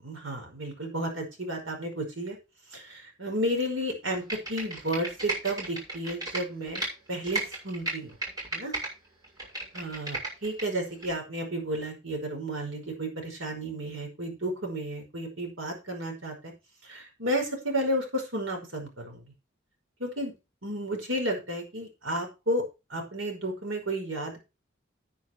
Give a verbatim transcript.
हाँ, बिल्कुल, बहुत अच्छी बात आपने पूछी है। अ, मेरे लिए एम्पैथी वर्ड से तब दिखती है जब मैं पहले सुनती हूँ, है ना? अ, ठीक है, जैसे कि आपने अभी बोला कि अगर मान लीजिए कोई परेशानी में है, कोई दुःख में है, कोई अपनी बात करना चाहता है, मैं सबसे पहले उसको सुनना पसंद करूँगी। क्योंकि मुझे लगता है कि आपको अपने दुःख में कोई याद